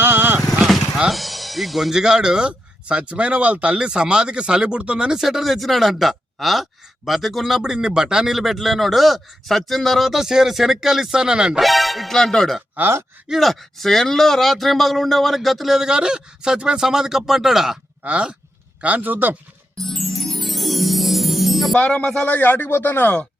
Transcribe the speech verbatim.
ఈ గొంజిగాడు సత్యమైన వాళ్ళ తల్లి సమాధికి చలి పుడుతుందని సెటర్ తెచ్చినాడంట. బతికున్నప్పుడు ఇన్ని బఠానీలు పెట్టలేనోడు సచ్చిన తర్వాత శనక్కాయలు ఇస్తానంట ఇట్లాంటోడు. ఈడ సేన్లో రాత్రి మగలు ఉండేవానికి గతి లేదు కానీ సత్యమైన సమాధి కప్పంటాడా? కానీ చూద్దాం. బారా మసాలా యాటికి పోతాను?